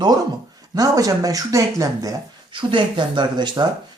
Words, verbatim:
Doğru mu? Ne yapacağım ben şu denklemde? Şu denklemde arkadaşlar